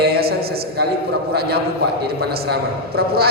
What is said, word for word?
Yayasan sesekali pura-pura nyabu Pak di depan asrama. Pura-pura